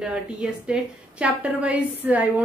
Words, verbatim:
T estate chapter wise I want